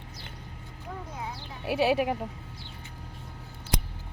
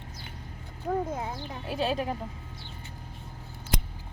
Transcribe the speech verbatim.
এটা এটা কাটো।